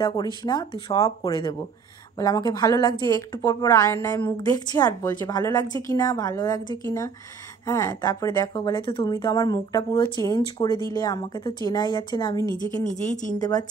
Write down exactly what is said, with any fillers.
চিন্তা করিস না, তুই সব করে দেবো। বলে আমাকে ভালো লাগছে, একটু পর পর আয়নায় মুখ দেখছে আর বলছে ভালো লাগছে কি না, ভালো লাগছে কি না। হ্যাঁ, তারপরে দেখো বলে তো তুমি তো আমার মুখটা পুরো চেঞ্জ করে দিলে, আমাকে তো চেনাই যাচ্ছে না, আমি নিজেকে নিজেই চিনতে পারছি